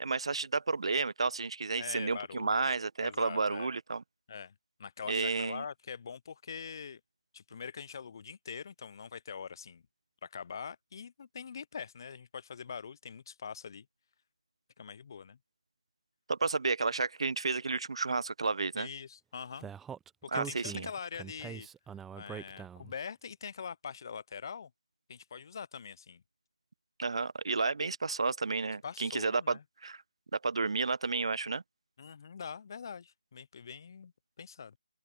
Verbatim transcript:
é mais fácil de dar problema e tal, se a gente quiser É, estender um pouquinho barulho, mais, até pela exato, é. barulho e tal. É, naquela chácara É, lá, que é bom porque, tipo, primeiro que a gente aluga o dia inteiro, então não vai ter hora assim pra acabar, e não tem ninguém perto, né? A gente pode fazer barulho, tem muito espaço ali, fica mais de boa, né? só pra saber, aquela chácara que a gente fez aquele último churrasco aquela vez, né? Isso, aham. Their hot Porque Ah, tem sei, toda sim. aquela área can ali pace on our é, breakdowns. coberta e tem aquela parte da lateral que a gente pode usar também, assim. Aham. E lá é bem espaçosa também, né? Quem quiser dá pra, Espaçoso, né? dá pra dormir lá também, eu acho, né? Uhum, dá, verdade. Bem, bem pensado.